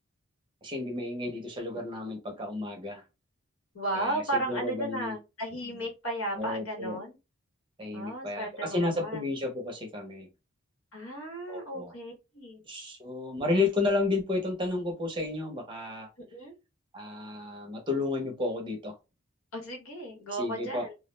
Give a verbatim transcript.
Kasi hindi maingay dito sa lugar namin pagka-umaga. Wow, Kaya parang siguro ano nun, ah, ganun tahimik, payapa, opo, gano'n? tahimik, Ah, payapa. swerte Kasi mo nasa naman. probinsya po kasi kami. Ah, Opo. okey. So, ma-relate ko na lang din po itong tanong ko po sa inyo baka, Mm. ah, matulungan niyo po ako dito. Oh, sige, go ako Sige diyan. po.